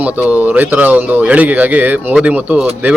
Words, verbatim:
ಮತ್ತು ರೈತರ ಒಂದು ಏಳಿಗೆಗಾಗಿ ಮೋದಿ ಮತ್ತು ದೇವೇಗೌಡ